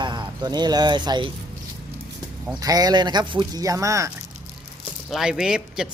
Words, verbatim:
ตัวนี้เลยใส่ของแท้เลยนะครับฟูจิยาม่าลายเวฟเจ็ด